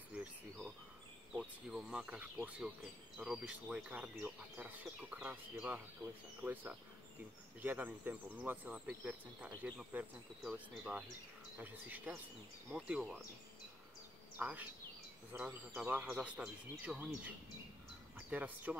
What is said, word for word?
Vieš si ho, poctivo makáš posilke, robíš svoje kardio a teraz všetko krásne, váha klesá, klesá tým žiadaným tempom nula celá päť percenta až jedno percento telesnej váhy, takže si šťastný, motivovaný. Až zrazu sa tá váha zastaví z ničoho nič. A teraz čo máš